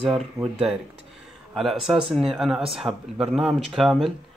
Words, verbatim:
والدايركت على أساس أني أنا أسحب البرنامج كامل